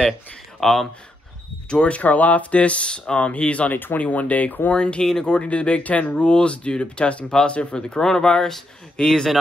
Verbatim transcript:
Um, George Karlaftis, um, he's on a twenty-one day quarantine according to the Big Ten rules due to testing positive for the coronavirus. He's in